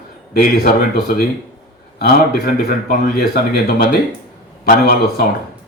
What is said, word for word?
Daily servant వస్తుంది, different different పనులు చేస్తానికి ఎంతోమంది పని వాళ్ళు వస్తూ ఉంటారు.